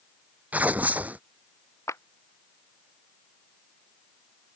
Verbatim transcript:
(no speech)